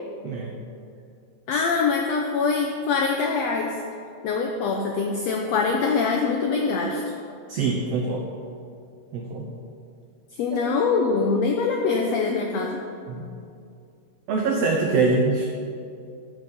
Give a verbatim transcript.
Ah, mas só foi quarenta reais. Não importa, tem que ser um quarenta reais muito bem gasto. Senão, nem vale a pena sair da minha casa. Mas tá certo, Kelly.